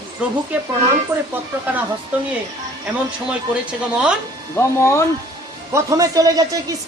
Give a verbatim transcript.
প্রভুকে প্রণাম করে পত্রখানা হস্ত নিয়ে এমন সময় করেছে গমন গমন প্রথমে চলে গেছে কিস